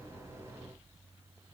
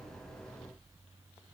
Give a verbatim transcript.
(no speech)